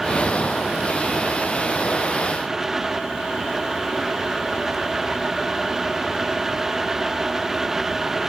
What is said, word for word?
(no speech)